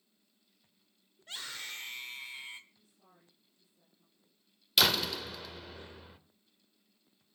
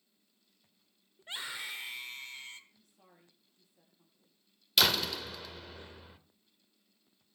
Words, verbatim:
Sorry, he said humbly.